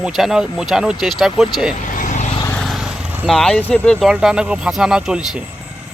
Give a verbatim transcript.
মোছানো মোছানোর চেষ্টা করছে না আইএসএফের দলটা নাকি ফাঁসানো চলছে।